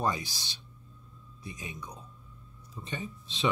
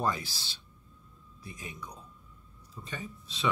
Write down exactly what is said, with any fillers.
twice the angle. Okay, so